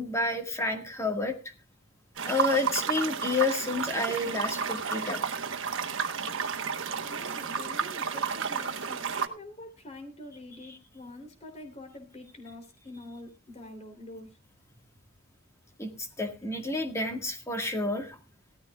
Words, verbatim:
by Frank Herbert. Uh, it's been years since I last picked it up. I remember trying to read it once, but I got a bit lost in all the dialogue. It's definitely dense for sure,